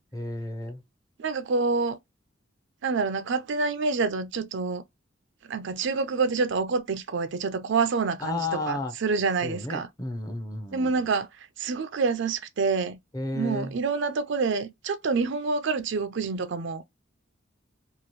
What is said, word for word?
へえ。なんかこう、なんだろうな、勝手なイメージだとちょっと、なんか中国語ってちょっと怒って聞こえてちょっと怖そうな感じとかああ、するじゃないそうね。ですか。うんうんでうんうん。もなんか、すごく優しくて、へもういえ。ろんなとこで、ちょっと日本語わかる中国人とかも